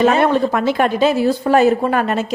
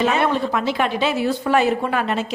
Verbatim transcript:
எல்லாமே உங்களுக்கு பண்ணி காட்டிட்டேன். இது யூஸ்ஃபுல்லாக இருக்கும்னு நான் நினைக்கிறேன்.